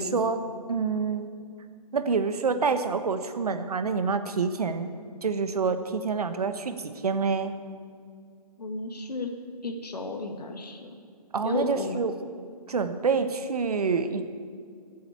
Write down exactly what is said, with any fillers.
说，嗯，那比如说带小狗出门的话，那你们要提前，就是说提前两周要去几天嘞？我们去一周应该是，因哦，为那就是我们准备去一